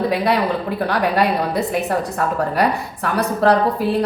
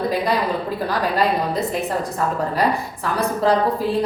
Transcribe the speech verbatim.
வெங்காயம் உங்களுக்கு பிடிக்கும்னா வெங்காயம் வந்து ஸ்லைஸாக வச்சு சாப்பிட்டு பாருங்கள். செம சூப்பராக இருக்கும். ஃபில்லிங்